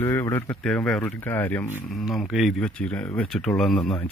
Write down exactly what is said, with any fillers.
ഇവിടെ ഒരു പ്രത്യേകം വേറൊരു കാര്യം നമുക്ക് എഴുതി വെച്ച് വെച്ചിട്ടുള്ളതെന്ന്